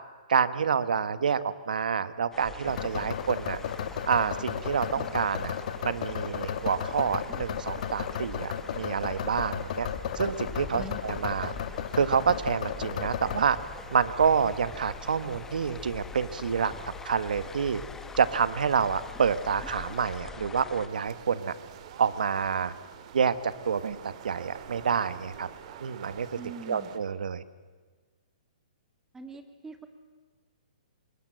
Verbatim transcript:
การที่เราจะแยกออกมาแล้วการที่เราจะย้ายคนน่ะอ่าสิ่งที่เราต้องการน่ะมันมีหัวข้อหนึ่ง สอง สาม สี่อ่ะมีอะไรบ้างเนี่ยซึ่งสิ่งที่เขาแชร์มาคือเขาก็แชร์มาจริงนะแต่ว่ามันก็ยังขาดข้อมูลที่จริงๆอ่ะเป็นคีย์หลักสำคัญเลยที่จะทำให้เราอ่ะเปิดสาขาใหม่อ่ะหรือว่าโอนย้ายคนน่ะออกมาแยกจากตัวบริษัทใหญ่อ่ะไม่ได้ไงครับอืมอันนี้คือสิ่งที่เราเจอเลยอันนี้ที่คุณ